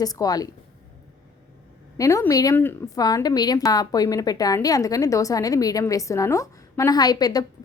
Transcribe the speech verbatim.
చేసుకోవాలి. నేను మీడియం అంటే మీడియం పొయ్యి మీద పెట్టానండి, అందుకని దోశ అనేది మీడియం వేస్తున్నాను. మన హై పెద్ద